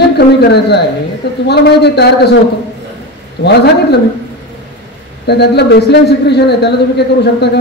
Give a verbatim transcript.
कमी करायचा आहे तर तुम्हाला माहिती आहे तयार कसं होतं, तुम्हाला सांगितलं मी. तर त्यातलं बेसलाईन सिक्रेशन आहे, त्याला तुम्ही काय करू शकता का?